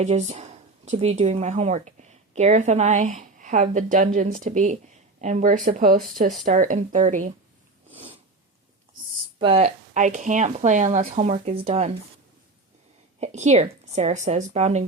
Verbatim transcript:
just to be doing my homework. Gareth and I have the dungeons to beat, and we're supposed to start in thirty. But I can't play unless homework is done. Here, Sarah says, bounding